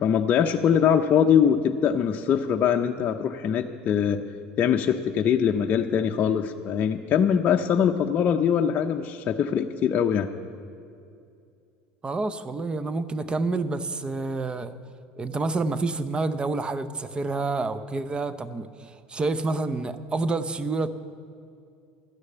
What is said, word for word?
فما تضيعش كل ده على الفاضي وتبدأ من الصفر بقى ان انت هتروح هناك ت- تعمل شيفت كارير لمجال تاني خالص. فيعني كمل بقى السنة اللي فاضلة لك دي ولا حاجة، مش هتفرق كتير قوي يعني. خلاص والله انا ممكن اكمل، بس آه، انت مثلا ما فيش في دماغك دولة حابب تسافرها او كده؟ طب شايف مثلا افضل سيولة